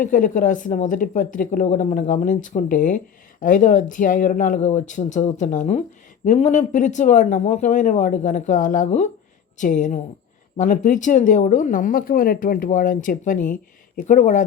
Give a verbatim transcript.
కొరింథీయులకు రాసిన మొదటి పత్రికలో కూడా మనం గమనించుకుంటే ఐదో అధ్యాయం ఇరవై నాలుగో వచనం చదువుతున్నాను. మిమ్మల్ని పిలిచేవాడు నమ్మకమైన వాడు గనక అలాగూ చేయను. మనం పిలిచిన దేవుడు నమ్మకమైనటువంటి వాడు అని చెప్పని ఇక్కడ కూడా